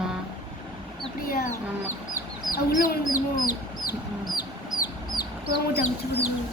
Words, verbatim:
அப்படியா? ஆமாம். உள்ள வந்துடுமோ? போக தப்பிச்சு போடுவோம்.